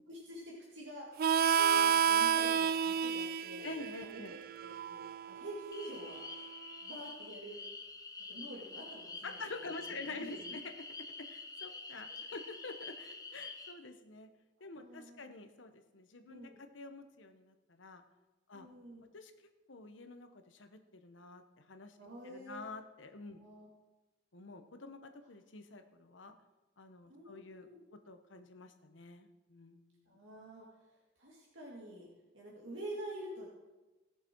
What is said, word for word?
特筆して口が耳から出す癖があって、ええええ平均以上はバーってやる能力があったのかもしれあったのかもしれないですね。そっか。そうですね。でも確かにそうですね、自分で家庭を持つようになったら、あ、私結構家の中で喋ってるなって、話してるなって、うん、思う。子供が特に小さい頃は、あの、そういうことを感じましたね。うん。ああ、確かに。いやなんか上がいると